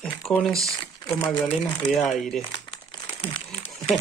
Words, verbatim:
Escones o magdalenas de aire.